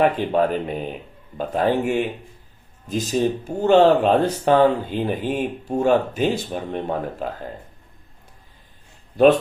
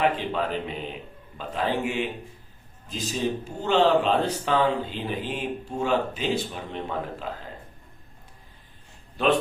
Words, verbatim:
के बारे में बताएंगे, जिसे पूरा राजस्थान ही नहीं पूरा देश भर में मान्यता है। दोस्तों